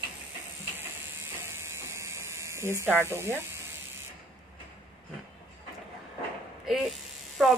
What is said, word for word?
ये स्टार्ट हो गया। ये